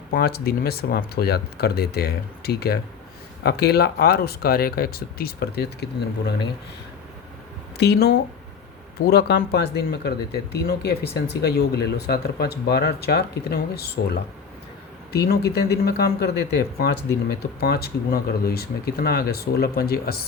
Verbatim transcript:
पाँच दिन में समाप्त हो जा कर देते हैं, ठीक है। अकेला आर उस कार्य का एक सौ तीस प्रतिशत कितने दिन पूरा करेंगे, तीनों पूरा काम पाँच दिन में कर देते हैं। तीनों की एफिशिएंसी का योग ले लो, सात और पाँच बारह और चार कितने होंगे सोलह। तीनों कितने दिन में काम कर देते हैं, पाँच दिन में, तो पाँच की गुणा कर दो इसमें, कितना आ गया सोलह पंजे अस्सी।